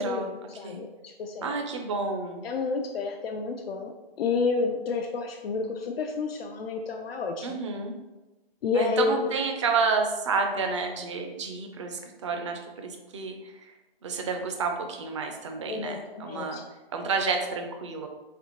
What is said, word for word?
Legal, ok. sabe, tipo assim, Ai, que bom. é muito perto, é muito bom, e o transporte público super funciona, então é ótimo. Uhum. E Ah, então não aí tem aquela saga, né, de de ir para o escritório, né, acho que é por isso que você deve gostar um pouquinho mais também, né, é uma Exatamente. é um trajeto tranquilo.